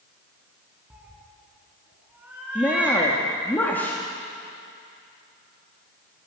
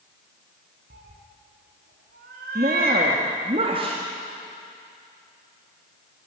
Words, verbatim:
Now, march!